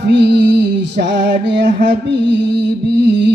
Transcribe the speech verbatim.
في شان حبيبي